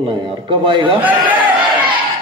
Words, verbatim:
यार कब आएगा?